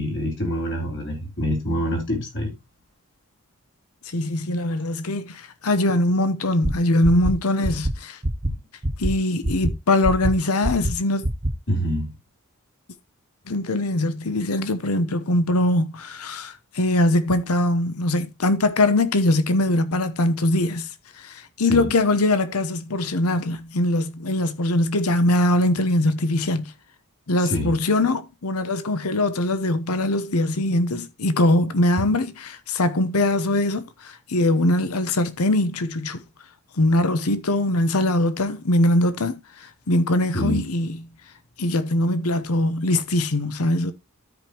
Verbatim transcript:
y le diste muy buenas órdenes, me diste muy buenos tips ahí. Sí, sí, sí, la verdad es que ayudan un montón, ayudan un montón eso. Y, y para la organizada, eso sí no es Ujú. inteligencia artificial. Yo, por ejemplo, compro, eh, haz de cuenta, no sé, tanta carne que yo sé que me dura para tantos días. Y lo Sí, que hago al llegar a casa es porcionarla en las, en las porciones que ya me ha dado la inteligencia artificial. Las sí, porciono, unas las congelo, otras las dejo para los días siguientes y cojo, me da hambre, saco un pedazo de eso y de una al, al sartén y chuchuchu. Un arrocito, una ensaladota bien grandota, bien conejo y, sí. y, y ya tengo mi plato listísimo, ¿sabes?